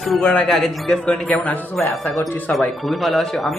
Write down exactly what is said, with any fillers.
শুরু করার আগে আগে জিজ্ঞেস করেনি কেমন আছো সবাই। আশা করছি সবাই খুবই ভালো আছো। আমি